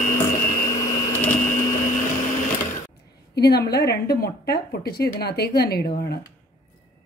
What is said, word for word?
ഇനി നമ്മൾ രണ്ട് മുട്ട പൊട്ടിച്ച് ഇതിനകത്തേക്ക് തന്നെ ഇടുവാണ്.